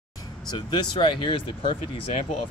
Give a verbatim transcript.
So this right here is the perfect example of